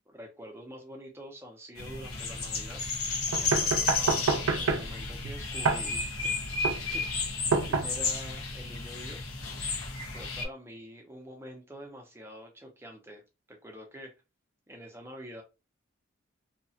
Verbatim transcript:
Recuerdos más bonitos han sido durante la Navidad, mientras yo estaba en el momento que descubrí quién era el niño Dios. Fue para mí un momento demasiado choqueante. Recuerdo que en esa Navidad